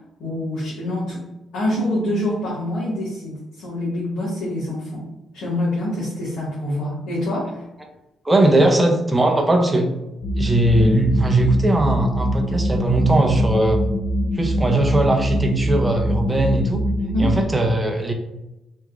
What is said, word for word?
ou ch- non, tout- un jour ou deux jours par mois, ils décident. Sont les big boss et les enfants. J'aimerais bien tester ça pour voir. Et toi? Ouais, mais d'ailleurs, ça, c'est marrant d'en parler parce que j'ai lu- enfin, j'ai écouté un, un podcast il y a pas longtemps sur euh, plus, on va dire, tu vois, l'architecture euh, urbaine et tout. Et en Mhm. fait, euh,